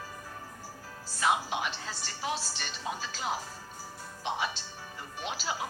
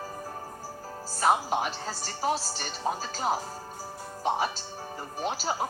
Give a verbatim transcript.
Some mud has deposited on the cloth, but the water